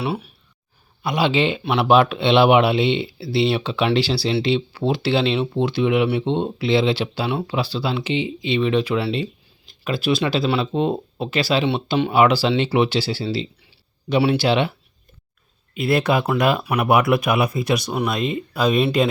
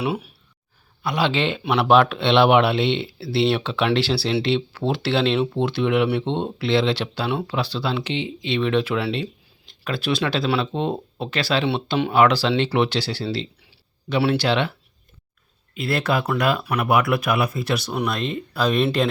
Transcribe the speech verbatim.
అలాగే మన బాట్ ఎలా వాడాలి, దీని యొక్క కండిషన్స్ ఏంటి పూర్తిగా నేను పూర్తి వీడియోలో మీకు క్లియర్గా చెప్తాను. ప్రస్తుతానికి ఈ వీడియో చూడండి. ఇక్కడ చూసినట్టయితే మనకు ఒకేసారి మొత్తం ఆర్డర్స్ అన్నీ క్లోజ్ చేసేసింది, గమనించారా? ఇదే కాకుండా మన బాట్లో చాలా ఫీచర్స్ ఉన్నాయి. అవి ఏంటి అని